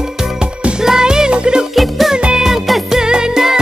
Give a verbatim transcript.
Lain grup kita